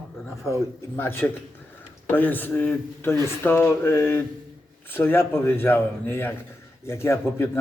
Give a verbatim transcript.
Rafał i Maciek, to jest to, jest to co ja powiedziałem, nie? Jak, jak ja po piętnastu